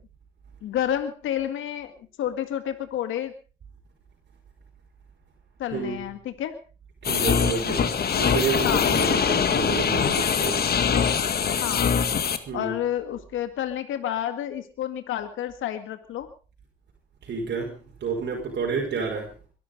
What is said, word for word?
गरम तेल में छोटे छोटे पकोड़े तलने हैं, ठीक है। हाँ। और उसके तलने के बाद इसको निकालकर साइड रख लो। ठीक है, तो अपने पकौड़े तैयार है।